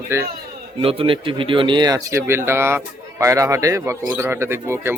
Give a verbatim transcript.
নতুন একটি ভিডিও নিয়ে আজকে বেলডাঙ্গা পায়রা হাটে বা কবুতর হাটে দেখবো কেমন